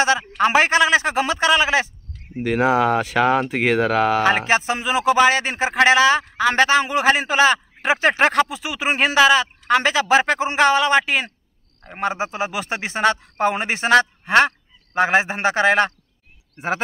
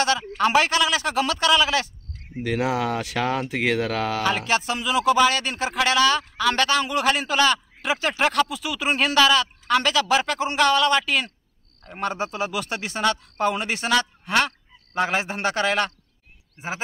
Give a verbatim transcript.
आंबाई का लागलास का गंमत करा लागलास? दिना शांत घे जरा. हलक्यात समजू नको बाळ्या दिनकर खड्याला. आंब्यात आंघोळ घालीन तुला. ट्रकचे ट्रक हापूस उतरून घेऊन दारात. आंब्याच्या बर्फ्या करून गावाला वाटीन. मर्दा तुला दोस्त दिसनात, पाहुणं दिसनात. हा लागलायस धंदा करायला. जरा